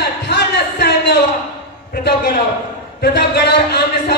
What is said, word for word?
ठाडस सांगावा प्रतापगडावर प्रतापगडावर आम्ही